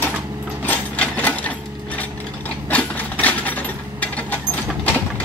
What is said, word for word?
(no speech)